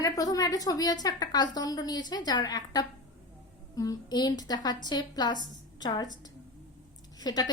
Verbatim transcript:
মানে প্রথমে একটা ছবি আছে, একটা কাজদণ্ড নিয়েছে যার একটা এন্ড দেখাচ্ছে প্লাস চার্জড, সেটাকে